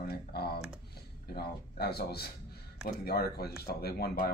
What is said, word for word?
Um, you know, as I was looking at the article, I just felt they won by